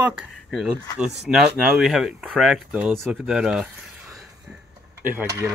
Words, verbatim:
Fuck. Here, let's let's now now that we have it cracked though. Let's look at that. Uh, if I can get it.